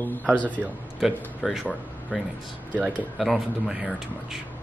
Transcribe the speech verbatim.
How does it feel? Good. Very short. Very nice. Do you like it? I don't have to do my hair too much.